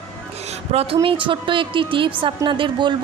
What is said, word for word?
প্রথমেই ছোট্ট একটি টিপস আপনাদের বলবো,